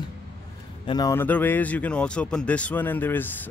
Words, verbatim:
And now another way is you can also open this one, and there is